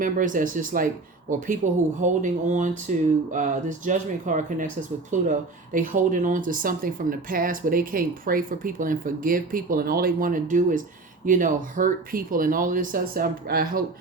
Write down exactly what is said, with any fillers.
members that's just like, or people who holding on to, uh, this Judgment card connects us with Pluto. They holding on to something from the past where they can't pray for people and forgive people, and all they want to do is, you know, hurt people and all of this stuff. So I hope